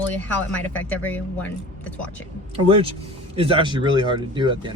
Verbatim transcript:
how it might affect everyone that's watching. Which is actually really hard to do at the end.